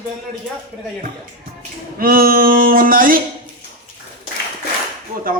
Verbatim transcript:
ബെല്ലടിക്കുക, പിന്നെ കൈയടിക്കുക. ഒന്നായി. ഓ തള